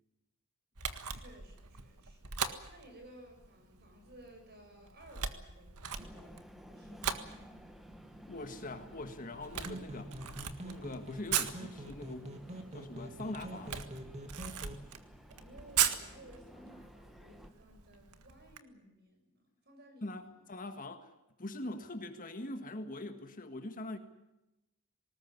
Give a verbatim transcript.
确实确实。那你这个房房子的二楼卧室啊，卧室，然后弄个那个那个不是游泳池，是那种叫什么桑拿房。桑拿桑拿房不是那种特别专业，因为反正我也不是，我就相当于